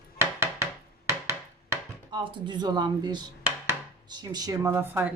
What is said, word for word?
Altı düz olan bir şimşir malafayla